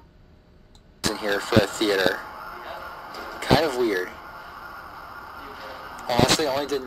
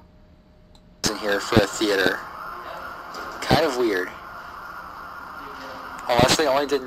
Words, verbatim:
in here for a theater. Kind of weird. Unless they only did